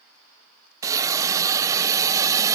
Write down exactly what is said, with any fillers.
(no speech)